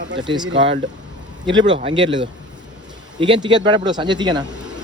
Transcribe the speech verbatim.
That is called. ಇರಲಿ ಬಿಡು, ಹಂಗೆ ಇರಲಿ ಇದು. ಈಗೇನು ತೆಗಿಯೋದು ಬೇಡ ಬಿಡು, ಸಂಜೆ ತೆಗಿಯೋಣ.